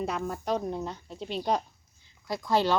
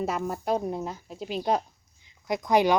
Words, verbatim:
ดำมาต้นหนึ่งนะแล้วเจ๊พิงก็ค่อยๆเลาะ